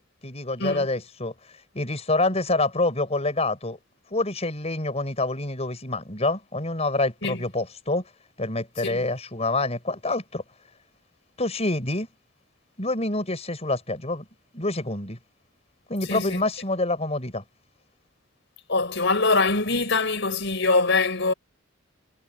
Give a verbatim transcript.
Ti dico già da Mm. adesso, il ristorante sarà proprio collegato. Fuori c'è il legno con i tavolini dove si mangia, ognuno avrà il proprio Sì, posto per mettere sì. asciugamani e quant'altro. Tu siedi due minuti e sei sulla spiaggia, proprio due secondi. Quindi Sì, proprio il sì, sì. massimo della comodità. Ottimo, allora invitami così io vengo